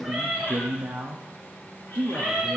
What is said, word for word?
Day now. G L